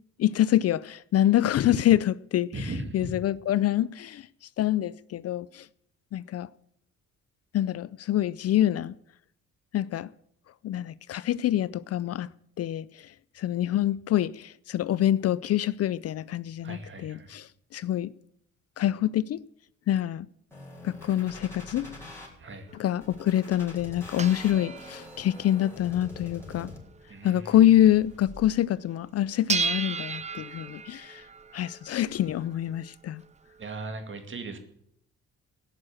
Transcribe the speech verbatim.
行った時は、なんだこの制度っていうすごい混乱したんですけど、なんか、なんだろう、すごい自由な、なんか、なんだっけ、カフェテリアとかもあって、その日本っぽい、そのお弁当、給食みたいな感じじゃはいなくて、はいはい。すごい開放的な学校の生活はい。が送れたので、なんか面白い経験だったなというか、うーなんかこうん。いう学校生活もある世界にはあるんだなっていう風に、はい、その時に思いました。いやー、なんかめっちゃいいです